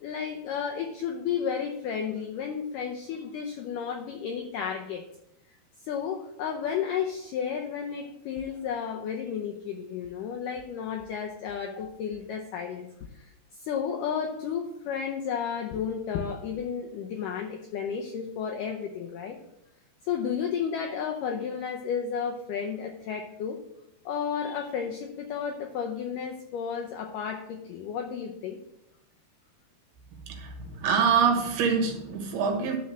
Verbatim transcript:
Like uh, it should be very friendly. When friendship, there should not be any targets. So uh, when I share, when it feels uh, very meaningful, you know, like not just uh, to fill the silence. So uh, true friends uh, don't uh, even demand explanations for everything, right? So do you think that uh, forgiveness is a friend a threat too, or a friendship without forgiveness falls apart quickly? What do you think? Ah, friends, forgive